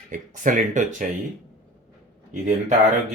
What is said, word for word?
Excellent వచ్చాయి. ఇది ఎంత ఆరోగ్య